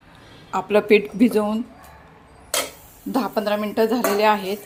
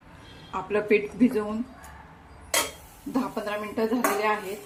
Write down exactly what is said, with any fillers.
आपलं पीठ भिजवून दहा पंधरा मिनटं झालेले आहेत.